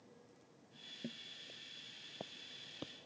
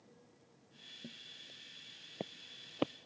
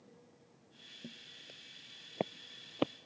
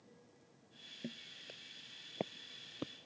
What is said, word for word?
(no speech)